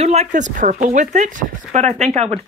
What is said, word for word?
I do like this purple with it, but I think I would